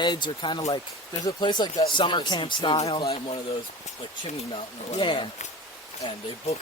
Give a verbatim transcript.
Beds are kind of like there's a place like that summer camp style. You climb one of those like Chimney Mountain or whatever. Yeah. And they book